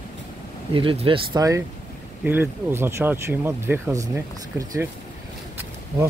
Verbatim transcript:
или две стаи, или означава, че има две хазни скрити в